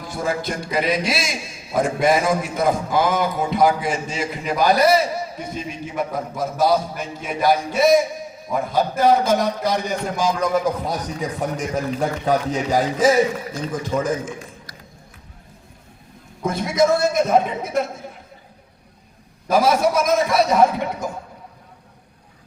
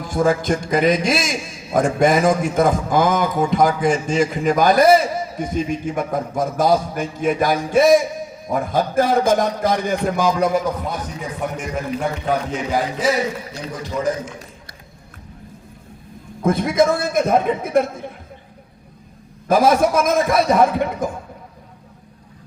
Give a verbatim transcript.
सुरक्षित करेगी और बहनों की तरफ आंख उठा के देखने वाले किसी भी कीमत पर बर्दाश्त नहीं किए जाएंगे और हत्या और बलात्कार जैसे मामलों में तो फांसी के फंदे पर लटका दिए जाएंगे। इनको छोड़ेंगे नहीं। कुछ भी करोगे क्या झारखंड की धरती पर? तमाशा बना रखा है झारखंड को।